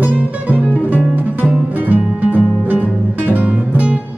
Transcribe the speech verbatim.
(no speech)